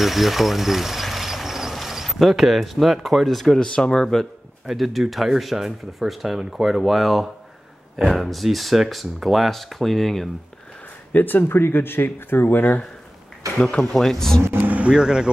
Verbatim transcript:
Your vehicle indeed. Okay, it's not quite as good as summer, but I did do tire shine for the first time in quite a while, and Z six and glass cleaning, and it's in pretty good shape through winter. No complaints. We are gonna go